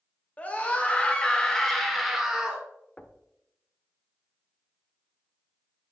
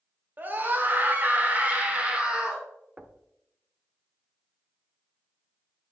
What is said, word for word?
Ah!